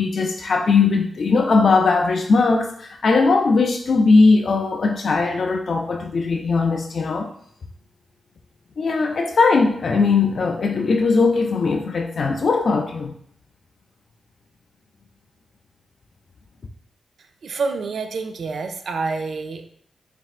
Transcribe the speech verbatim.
be just happy with you know above average marks. I never wish to be a, a child or a topper, to be really honest. You know, yeah, it's fine. I mean, uh, it it was okay for me for exams. What about you? For me, I think yes. I